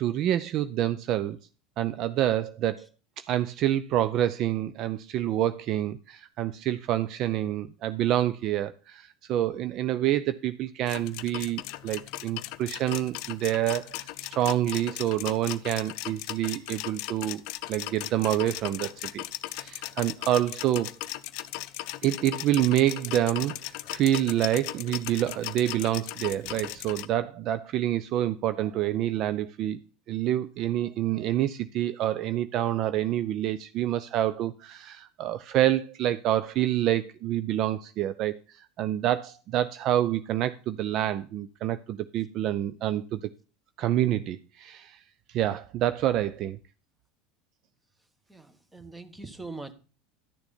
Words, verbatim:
to reassure themselves and others that I'm still progressing, I'm still working, I'm still functioning, I belong here. So in, in a way that people can be like impression there strongly, so no one can easily able to like get them away from that city. And also it, it will make them feel like we belong, they belongs there, right? So that that feeling is so important to any land. If we live any in any city or any town or any village, we must have to uh, felt like or feel like we belongs here, right? And that's that's how we connect to the land, we connect to the people and and to the community. Yeah, that's what I think. Yeah, and thank you so much.